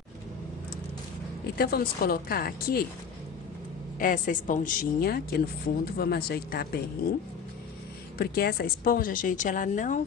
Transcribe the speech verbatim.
Então, vamos colocar aqui essa esponjinha aqui no fundo, vamos ajeitar bem. Porque essa esponja, gente, ela não